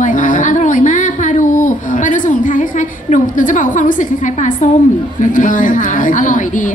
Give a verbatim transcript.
อร่อยมากปลาดูปลาดูสมุนไพรคล้ายๆหนูหนูจะบอกว่าความรู้สึกคล้ายๆปลาส้มนะคะอร่อยดี